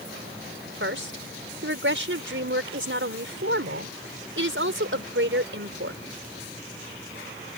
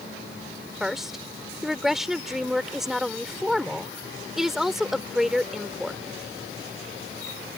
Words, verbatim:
First, the regression of dream work is not only formal, it is also of greater import.